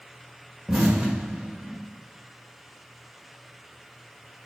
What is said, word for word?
(no speech)